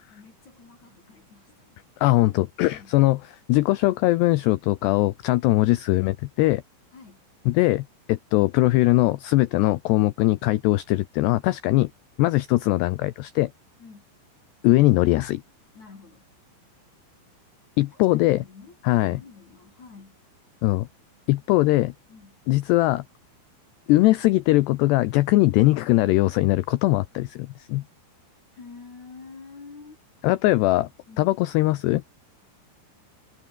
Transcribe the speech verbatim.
あ、本当。その自己紹介文章とかをちゃんと文字数埋めてて、はい。で、えっと、プロフィールのすべての項目に回答してるっていうのは確かに、まず一つの段階としてうん。上に乗りやすい。なるほど。一方で、確かにね。はい。そうだな。はい。うん、一方で、うん。実は埋めすぎてることが逆に出にくくなる要素になることもあったりするんですね。へえ。例えば、タバコ吸います？